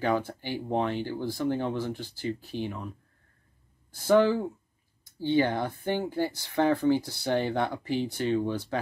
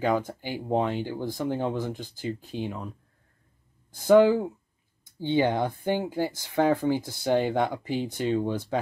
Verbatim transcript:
go out to eight wide. It was something I wasn't just too keen on. So, yeah, I think it's fair for me to say that a P two was better